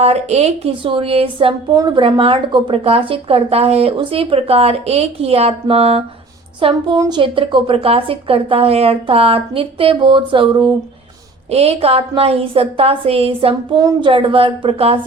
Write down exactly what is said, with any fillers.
और एक ही सूर्य संपूर्ण ब्रह्मांड को प्रकाशित करता है, उसी प्रकार एक ही आत्मा संपूर्ण क्षेत्र को प्रकाशित करता है। अर्थात नित्य बोध स्वरूप एक आत्मा ही सत्ता से संपूर्ण जड़ वर्ग प्रकाशित